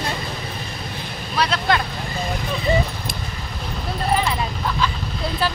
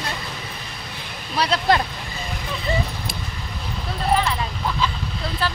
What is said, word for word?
माझा काढ तुमचा काढा लागला तुमचा